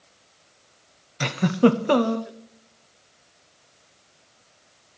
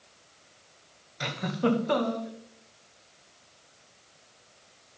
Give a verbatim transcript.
(no speech)